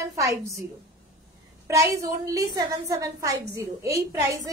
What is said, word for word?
Five zero, price only seven seven five zero. এই প্রাইসে